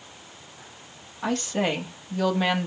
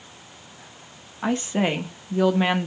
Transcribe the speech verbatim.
I say, the old man